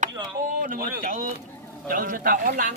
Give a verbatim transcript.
Ô, nó mà chậu chậu cho tao on lăng.